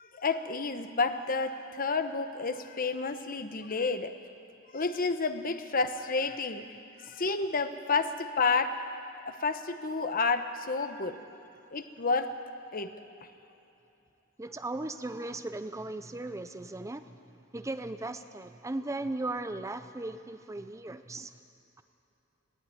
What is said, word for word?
It is, but the third book is famously delayed, which is a bit frustrating. Seeing the first part, first two are so good, it worth it. That's always the risk with ongoing series, isn't it? You get invested, and then you are left waiting for years.